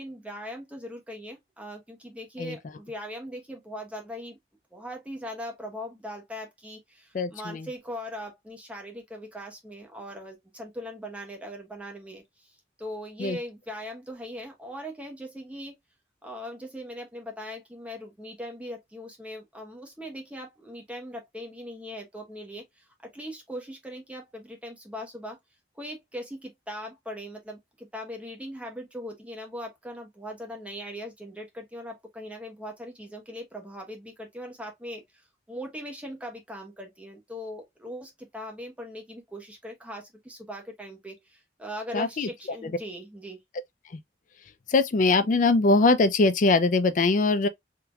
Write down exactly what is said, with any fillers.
लेकिन व्यायाम तो ज़रूर करिए अ, क्योंकि सही देखिए कहा। व्यायाम देखिए बहुत ज़्यादा ही बहुत ही ज़्यादा प्रभाव डालता है आपकी सच में। मानसिक और अपनी शारीरिक विकास में और संतुलन बनाने अगर बनाने में। तो ये बिल्कुल। व्यायाम तो है ही है और एक है जैसे कि अ, जैसे मैंने अपने बताया कि मैं रू मी टाइम भी रखती हूँ उसमें अम, उसमें देखिए आप मी टाइम रखते भी नहीं है तो अपने लिए एटलीस्ट कोशिश करें कि आप एवरी टाइम सुबह-सुबह कोई एक ऐसी किताब पढ़ें मतलब किताबें रीडिंग हैबिट जो होती है ना, वो आपका ना बहुत ज़्यादा नए आइडियाज़ जनरेट करती है और आपको कहीं न कहीं बहुत सारी चीज़ों के लिए प्रभावित भी करती है और साथ में मोटिवेशन का भी काम करती हैं। तो रोज़ किताबें पढ़ने की भी कोशिश करें, ख़ास करके सुबह के टाइम पे। अ, अगर आप काफ़ी अच्छी शिक्ष आदत है जी, जी। सच में। सच में आपने ना बहुत अच्छी-अच्छी आदतें बताई और